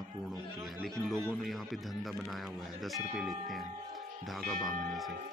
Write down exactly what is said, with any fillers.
पूर्ण होती है। लेकिन लोगों ने यहाँ पे धंधा बनाया हुआ है, दस रुपये लेते हैं धागा बांधने से।